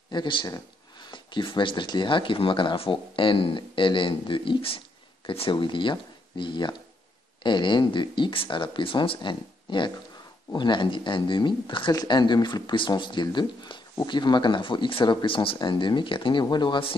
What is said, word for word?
ياك الشباب كيف باش درت ليها كيف ما كنعرفوا ان ln دو اكس كتساوي ليا اللي هي ln دو اكس على بيسونس ان ياك. وهنا عندي ان دومي دخلت ان دومي في البيسونس ديال دو وكيف ما كنعرفوا اكس على بيسونس ان دومي كيعطيني هو لو راسين